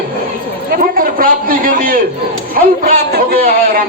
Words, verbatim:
पुत्र प्राप्ति के लिए फल प्राप्त हो गया है।